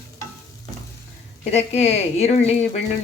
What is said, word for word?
ಇದಕ್ಕೆ ಈರುಳ್ಳಿ ಬೆಳ್ಳುಳ್ಳಿ